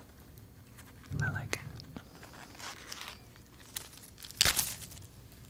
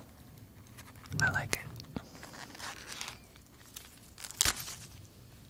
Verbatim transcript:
I like it.